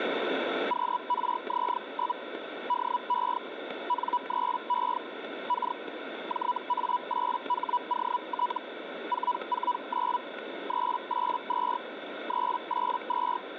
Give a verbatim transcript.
(no speech)